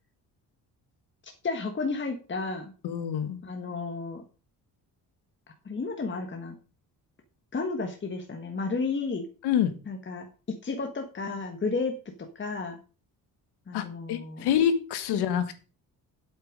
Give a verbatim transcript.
ちっちゃい箱に入った、うん。あの、あ、これ今でもあるかな。ガムが好きでしたね。丸い、うん。なんか、いちごとか、グレープとか、ああ、え、フェの、リックスじゃなく